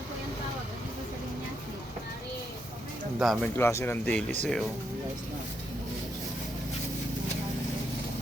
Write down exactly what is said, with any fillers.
Ang daming klase ng dilis eh, oh.